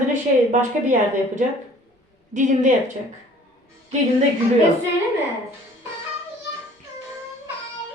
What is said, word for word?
Böyle şey başka bir yerde yapacak. Didim'de yapacak. Didim'de gülüyor. Hep söyleme.